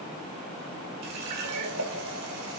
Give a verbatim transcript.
(no speech)